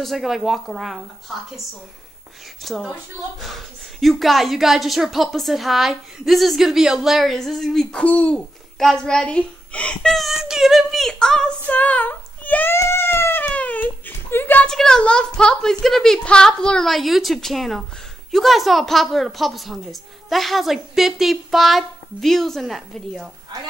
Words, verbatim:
so I could like walk around. A pocketful. So don't you love pockets? You guys, you guys just heard Papa said hi. This is gonna be hilarious. This is gonna be cool. Guys, ready? This is gonna be awesome! Yay! You guys are gonna love Papa. He's gonna be popular on my YouTube channel. You guys know how popular the Papa song is. That has like fifty-five views in that video.